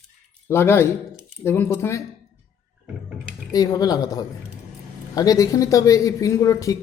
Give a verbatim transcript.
লাগাই, দেখুন প্রথমে এইভাবে লাগাতে হবে। আগে দেখে নিতে হবে এই পিনগুলো ঠিক